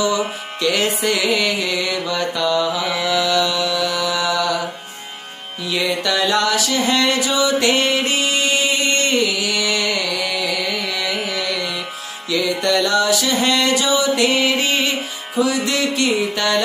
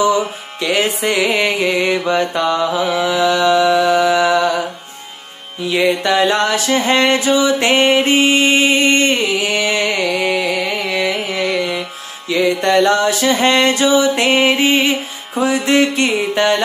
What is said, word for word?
कैसे ये बता, ये तलाश है जो तेरी, ये तलाश है जो तेरी खुद की तलाश।